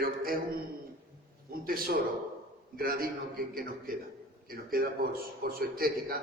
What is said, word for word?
Pero es un, un tesoro granadino que, que nos queda, que nos queda por, por su estética.